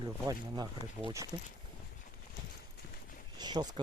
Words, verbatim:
Полювання на грибочки. Що сказати?